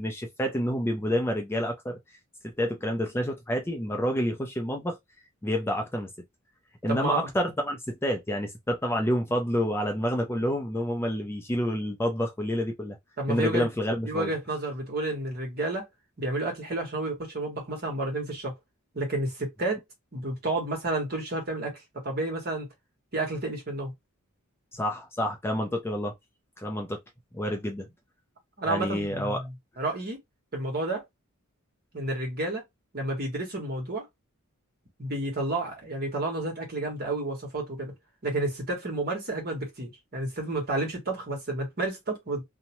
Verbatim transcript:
من الشيفات انهم بيبقوا دايما رجاله اكتر الستات والكلام ده. اللي شفته في حياتي ان الراجل يخش المطبخ بيبدع اكتر من الست. انما طبعا اكتر طبعا الستات، يعني الستات طبعا ليهم فضل وعلى دماغنا كلهم انهم هم اللي بيشيلوا المطبخ والليله دي كلها، طب ما لان في الرجاله وجهة في الغالب في مش موجوده. وجهة نظر بتقول ان الرجاله بيعملوا اكل حلو عشان هو بيخش المطبخ مثلا مرتين في الشهر، لكن الستات بتقعد مثلا طول الشهر تعمل اكل، فطبيعي مثلا في اكل تقلش منهم. صح صح، كلام منطقي والله، كلام منطقي وارد جدا. انا عامه يعني هو رايي في الموضوع ده ان الرجاله لما بيدرسوا الموضوع بيطلع يعني يطلعوا نظريات اكل جامده قوي ووصفات وكده، لكن الستات في الممارسه اجمد بكتير. يعني الستات ما بتتعلمش الطبخ، بس لما تمارس الطبخ